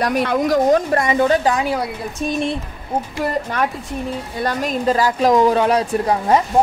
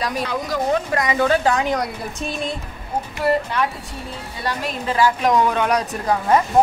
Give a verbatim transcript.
எல்லாமே அவங்க ஓன் பிராண்டோட தானிய வகைகள், சீனி, உப்பு, நாட்டு சீனி எல்லாமே இந்த ரேக்ல ஓவராலா வச்சிருக்காங்க.